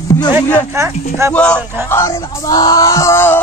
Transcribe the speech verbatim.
Udah, udah. Aduh,